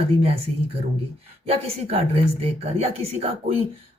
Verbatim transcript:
शादी मैं ऐसे ही करूँगी, या किसी का ड्रेस देखकर, या किसी का कोई